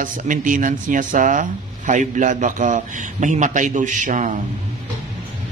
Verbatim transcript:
maintenance niya sa high blood, baka mahimatay daw siya.